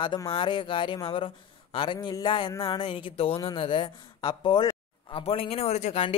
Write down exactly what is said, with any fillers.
അത് മാറിയ കാര്യം അവർ അറിഞ്ഞില്ല എന്നാണ് എനിക്ക് തോന്നുന്നത്. അപ്പോൾ അപ്പോൾ ഇങ്ങനെ കുറച്ച് കണ്ടി